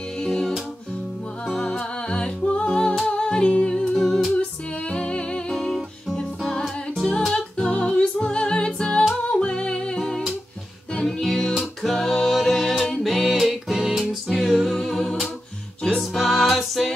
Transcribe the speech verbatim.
What would you say if I took those words away? Then you couldn't make things new just by saying